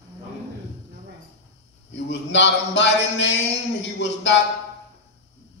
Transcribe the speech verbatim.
He was not a mighty name. He was not